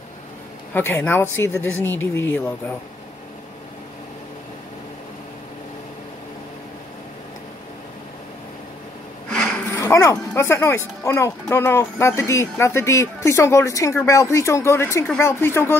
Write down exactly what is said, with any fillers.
Okay, now let's see the Disney D V D logo. Oh no! What's that noise? Oh no! No, no, not the D, not the D. Please don't go to Tinkerbell. Please don't go to Tinkerbell. Please don't go